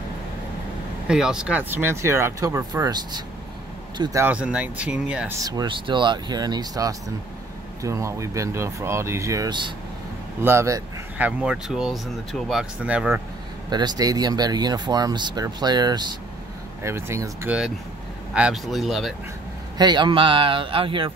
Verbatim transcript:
Hey y'all, Scott Smith here, October first, two thousand nineteen. Yes, we're still out here in East Austin doing what we've been doing for all these years. Love it. Have more tools in the toolbox than ever. Better stadium, better uniforms, better players. Everything is good. I absolutely love it. Hey, I'm uh, out here